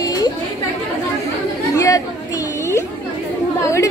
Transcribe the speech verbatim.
Yeti.